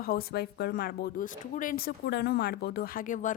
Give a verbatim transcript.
house ವೈಫ್ಗಳು ಮಾಡ್ಬೋದು, students ಕೂಡ ಮಾಡ್ಬೋದು, ಹಾಗೆ ವರ್ಕ್